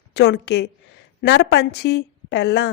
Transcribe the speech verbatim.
ਚੁਣ ਕੇ। ਨਰ ਪੰਛੀ ਪਹਿਲਾਂ